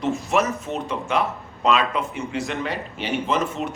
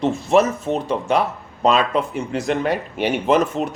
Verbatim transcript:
to one fourth of the part of imprisonment, यानी one fourth